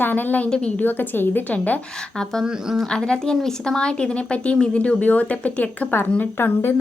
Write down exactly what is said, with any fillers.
ചാനലിൽ അതിൻ്റെ വീഡിയോ ഒക്കെ ചെയ്തിട്ടുണ്ട്. അപ്പം അതിനകത്ത് ഞാൻ വിശദമായിട്ട് ഇതിനെപ്പറ്റിയും ഇതിൻ്റെ ഉപയോഗത്തെപ്പറ്റിയൊക്കെ പറഞ്ഞിട്ടുണ്ട്